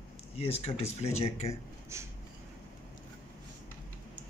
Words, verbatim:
ये इसका display Jack है।